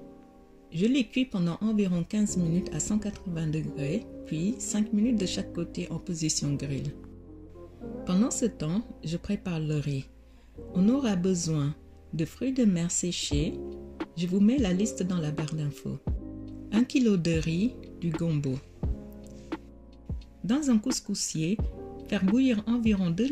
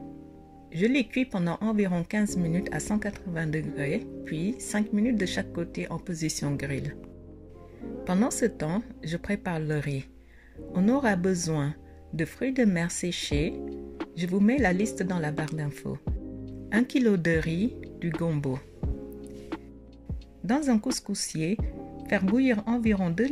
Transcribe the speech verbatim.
Je les cuis pendant environ quinze minutes à cent quatre-vingts degrés, puis cinq minutes de chaque côté en position grill. Pendant ce temps, je prépare le riz. On aura besoin de fruits de mer séchés. Je vous mets la liste dans la barre d'infos. un kilo de riz, du gombo. Dans un couscoussier, faire bouillir environ deux